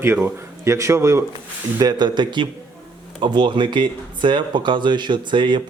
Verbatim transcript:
папіру. Якщо ви йдете такі вогники, це показує, що це є